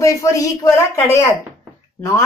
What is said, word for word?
By four ஈக்குவலா கிடையாது.